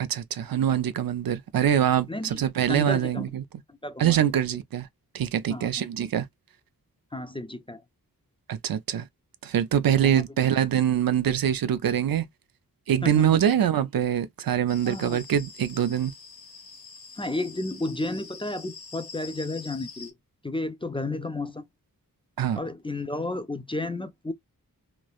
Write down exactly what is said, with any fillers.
अच्छा अच्छा, हनुमान जी का मंदिर, अरे वहाँ नहीं नहीं, सबसे पहले वहाँ शंकर जी का जाएंगे फिर तो। शंकर अच्छा, भगवान का। शंकर जी का। ठीक है ठीक है, हाँ शिव जी का। हाँ, शिव जी का है। अच्छा अच्छा, तो फिर तो तो पहले वहाँ भी पहला दिन मंदिर से ही शुरू करेंगे। एक दिन में हो जाएगा वहाँ पे सारे मंदिर हाँ कवर के? एक दो दिन? हाँ, एक दिन उज्जैन ही पता है अभी बहुत प्यारी जगह है जाने के लिए, क्योंकि एक तो गर्मी का मौसम, हाँ। और इंदौर उज्जैन में